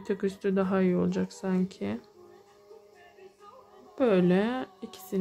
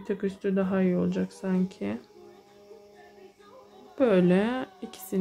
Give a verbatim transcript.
Bir tık üstü daha iyi olacak sanki. Böyle ikisini